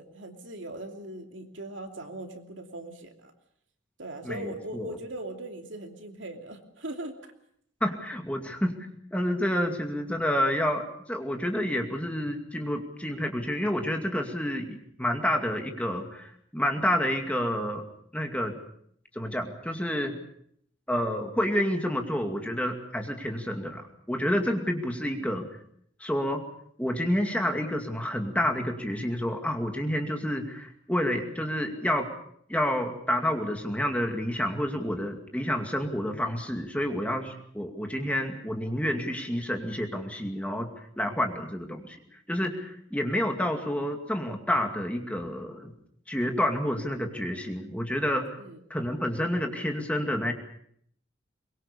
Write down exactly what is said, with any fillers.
很自由，但是你就是要掌握全部的风险啊。对啊，所以我我我觉得我对你是很敬佩的。我这，但是这个其实真的要，这我觉得也不是敬不敬佩不敬，因为我觉得这个是蛮大的一个蛮大的一个那个怎么讲，就是呃会愿意这么做，我觉得还是天生的啦。我觉得这个并不是一个说我今天下了一个什么很大的一个决心说啊，我今天就是为了就是要。要达到我的什么样的理想，或者是我的理想的生活的方式，所以我要我我今天我宁愿去牺牲一些东西，然后来换得这个东西，就是也没有到说这么大的一个决断或者是那个决心，我觉得可能本身那个天生的那